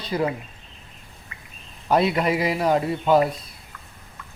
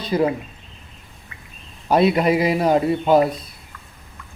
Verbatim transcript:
शिरण. आई घाईघाईनं आडवी फास